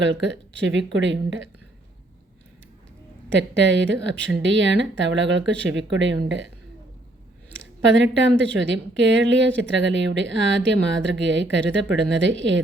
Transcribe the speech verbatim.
തവളകൾക്ക് ചെവിക്കുടയുണ്ട്. തെറ്റായത് option D ആണ്, തവളകൾക്ക് ചെവിക്കുടയുണ്ട്. പതിനെട്ടാമത്തെ ചോദ്യം, കേരളീയ ചിത്രകലയുടെ ആദ്യ മാതൃകയായി കരുതപ്പെടുന്നത് ഏത്?